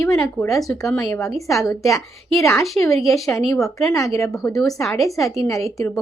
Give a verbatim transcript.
ಜೀವನ ಕೂಡ ಸುಖಮಯವಾಗಿ ಸಾಗುತ್ತೆ. ಈ ರಾಶಿಯವರಿಗೆ ಶನಿ ವಕ್ರನಾಗಿರಬಹುದು, ಸಾಡೆ ಸಾತಿ ನರೆಯುತ್ತಿರಬಹುದು.